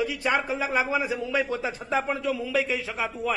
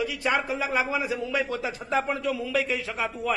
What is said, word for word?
હજી ચાર કલાક લાગવાના છે મુંબઈ પહોંચતા, છતાં પણ જો મુંબઈ કહી શકાતું હોય